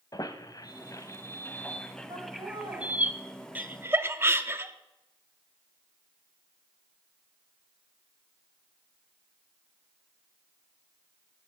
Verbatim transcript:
(no speech)